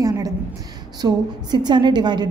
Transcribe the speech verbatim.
three hundred. So six hundred divided